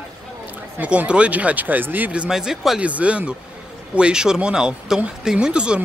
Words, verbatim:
no controle de radicais livres, mas equalizando o eixo hormonal. Então, tem muitos hormônios